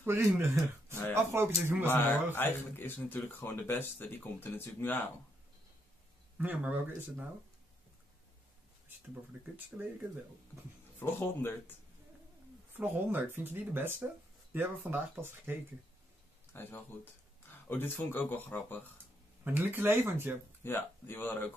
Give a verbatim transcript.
Vrienden. Nou ja, afgelopen seizoen was het wel. Eigenlijk is het natuurlijk gewoon de beste, die komt er natuurlijk nu aan. Ja, maar welke is het nou? Als je het over de kutste weet ik het wel. Vlog honderd. Vlog honderd, vind je die de beste? Die hebben we vandaag pas gekeken. Hij is wel goed. Oh, dit vond ik ook wel grappig. Maar een leuk leventje. Ja, die waren ook